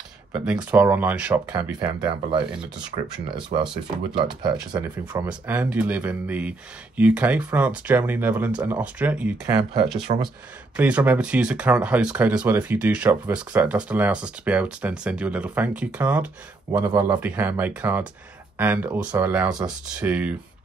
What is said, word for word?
But links to our online shop can be found down below in the description as well. So if you would like to purchase anything from us and you live in the U K, France, Germany, Netherlands and Austria, you can purchase from us. Please remember to use the current host code as well if you do shop with us, because that just allows us to be able to then send you a little thank you card, one of our lovely handmade cards, and also allows us to